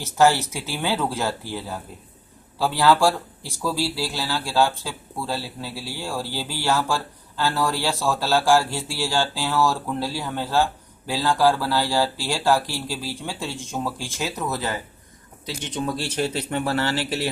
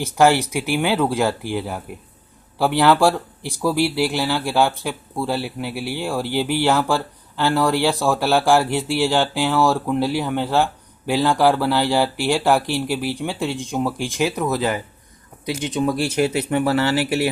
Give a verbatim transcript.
स्थायी स्थिति में रुक जाती है जाके। तो अब यहाँ पर इसको भी देख लेना ग्राफ से पूरा लिखने के लिए। और ये भी यहाँ पर एन और एस अवतलाकार घिस दिए जाते हैं और कुंडली हमेशा बेलनाकार बनाई जाती है ताकि इनके बीच में त्रिज्य चुंबकीय क्षेत्र हो जाए। अब त्रिज्य चुंबकीय क्षेत्र इसमें बनाने के लिए